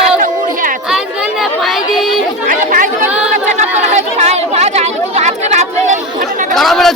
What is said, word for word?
আজকে রাত্রে